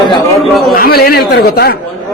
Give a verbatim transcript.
ಆಮೇಲೆ ಏನ್ ಹೇಳ್ತಾರೆ ಗೊತ್ತಾ,